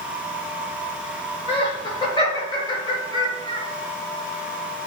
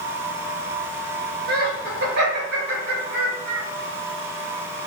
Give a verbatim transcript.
(no speech)